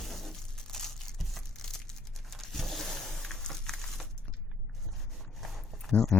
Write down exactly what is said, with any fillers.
Ja, ja.